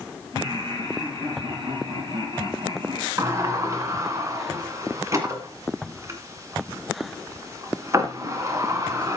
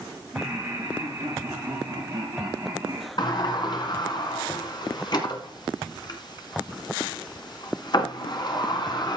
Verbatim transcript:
(no speech)